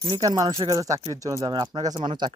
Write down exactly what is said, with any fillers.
আপনি কেন মানুষের কাছে চাকরির জন্য যাবেন? আপনার কাছে মানুষ চাকরি